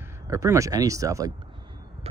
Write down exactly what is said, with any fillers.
or pretty much any stuff, like